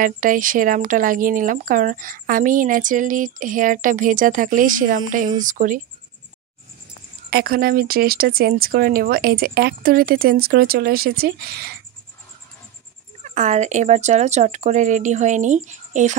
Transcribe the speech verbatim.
হেয়ারটায় সেরামটা লাগিয়ে নিলাম, কারণ আমি ন্যাচারালি হেয়ারটা ভেজা থাকলেই সেরামটা ইউজ করি। এখন আমি ড্রেসটা চেঞ্জ করে নেব। এই যে এক তুড়িতে চেঞ্জ করে চলে এসেছি। আর এবার চলো চট করে রেডি হয়ে নিই। এই